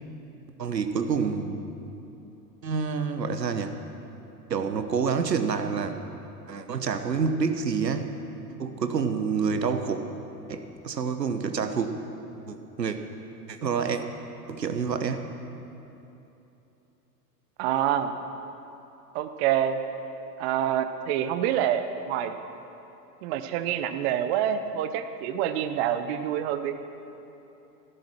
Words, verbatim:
Xong thì cuối cùng, ừm, gọi là sao nhỉ? Kiểu, nó cố gắng truyền tải là, à, nó chả có cái mục đích gì á. Cu cuối cùng người đau khổ ấy, xong cuối cùng, kiểu, trả thù người ờ, em, kiểu, kiểu như vậy á. À, ô kê. Ờ, thì hông biết là ngoài nhưng mà sao nghe nặng nề quá, thôi chắc chuyển qua game nào vui vui hơn đi.